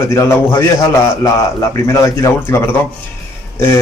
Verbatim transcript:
Retirar la aguja vieja, la, la, la primera de aquí, la última, perdón. Eh,